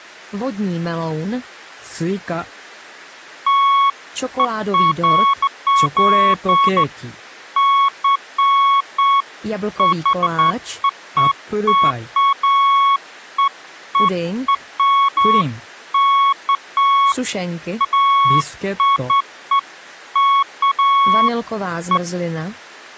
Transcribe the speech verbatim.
Vodní meloun. スイカ。Čokoládový dort. チョコレートケーキ。Jablkový koláč. アップルパイ。Puding. プリン。Sušenky. ビスケット。Vanilková zmrzlina.